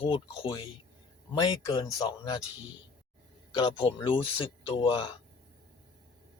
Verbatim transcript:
พูดคุยไม่เกินสองนาทีกระผมรู้สึกตัว